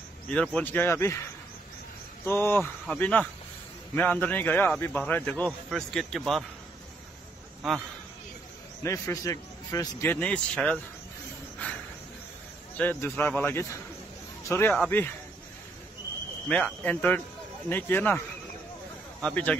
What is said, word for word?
इधर पहुंच गया है अभी। तो अभी ना मैं अंदर नहीं गया, अभी बाहर है, देखो फर्स्ट गेट के बाहर। हाँ नहीं, फर्स्ट फर्स्ट गेट नहीं, शायद शायद दूसरा वाला गेट। सॉरी, अभी मैं एंटर नहीं किया ना, अभी जगह